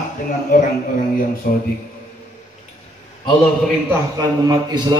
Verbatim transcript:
dengan orang-orang yang shadiq. Allah perintahkan umat Islam